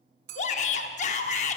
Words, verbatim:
What are you doing?